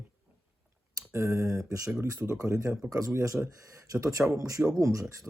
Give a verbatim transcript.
pierwszego listu do Koryntian pokazuje, że, że to ciało musi obumrzeć. To